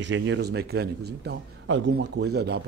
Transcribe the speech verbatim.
engenheiros mecânicos. Então, alguma coisa dá para